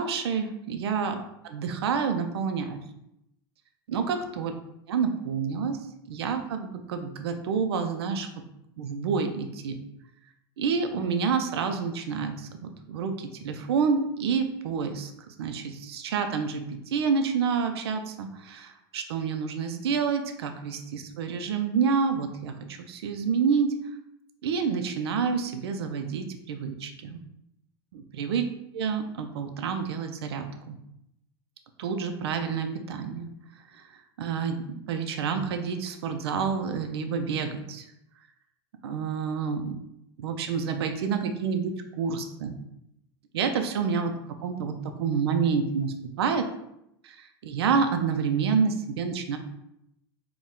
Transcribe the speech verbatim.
уставшей, я отдыхаю, наполняюсь. Но как только я наполнилась, я как бы как готова, знаешь, вот в бой идти. И у меня сразу начинается вот в руки телефон и поиск. Значит, с чатом G P T я начинаю общаться, что мне нужно сделать, как вести свой режим дня, вот я хочу все изменить. И начинаю себе заводить привычки. Привычки а, по утрам делать зарядку. Тут же правильное питание. А, По вечерам ходить в спортзал, э, либо бегать. А, В общем, за- пойти на какие-нибудь курсы. И это все у меня вот в каком-то вот таком моменте наступает, и я одновременно себе начинаю